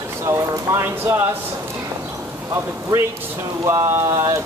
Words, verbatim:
So it reminds us of the Greeks who uh,